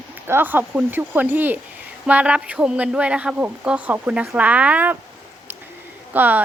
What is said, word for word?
ก็ขอบคุณทุกคนที่มารับชมกันด้วยนะครับผมก็ขอบคุณนะครับก็